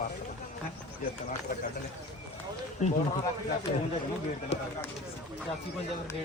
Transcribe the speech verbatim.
ਜਿੱਤਣਾ ਕੱਢ ਲੈ ਚਾਸੀ ਪੰਜਾ